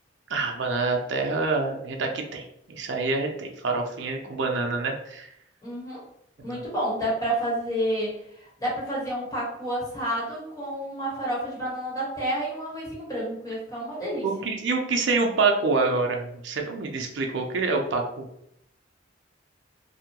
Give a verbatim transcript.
Ah, banana da terra, e daqui tem. Isso aí a gente tem. Farofinha com banana, né? Uhum. Muito bom. Dá pra fazer, dá para fazer um pacu assado com uma farofa de banana da terra e um arrozinho branco. Ia ficar uma O delícia. que, e o que seria o pacu agora? Você não me explicou o que é o pacu.